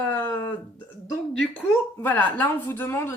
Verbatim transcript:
Euh, donc du coup, voilà, là on vous demande